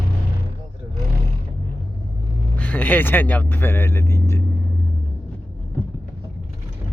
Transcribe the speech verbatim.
Heyecan yaptı ben öyle deyince.